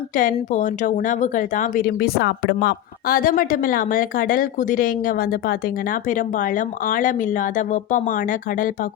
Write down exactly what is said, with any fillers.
Ten போன்ற உணவுகள் தான் விரும்பி சாப்பிடுமா. அது மட்டும் இல்லாமல் கடல் குதிரைங்க வந்து பார்த்திங்கன்னா பெரும்பாலும் ஆழமில்லாத வெப்பமான கடல் பகுதி